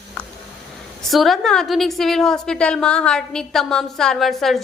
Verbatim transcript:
સુરતના આધુનિક સિવિલ હોસ્પિટલમાં હાર્ટની તમામ સારવાર સર્જરી